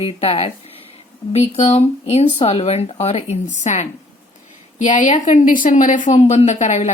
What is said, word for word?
tire become insolvent or insane. या या condition मध्ये फर्म बंद करावी लागते.